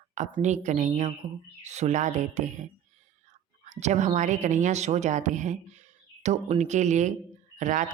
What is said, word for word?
अपने कन्हैया को सुला देते हैं। जब हमारे कन्हैया सो जाते हैं तो उनके लिए रात